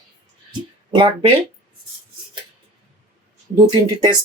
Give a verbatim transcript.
লাগবে দু তিনটি তেজ